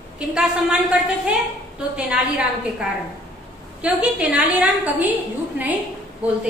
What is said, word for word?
किनका सम्मान करते थे? तो तेनालीराम के कारण, क्योंकि तेनालीराम कभी झूठ नहीं बोलते।